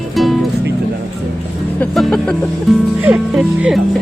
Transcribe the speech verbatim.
You'll speak to that.